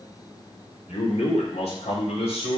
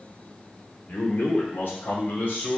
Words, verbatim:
You knew it must come to this soon.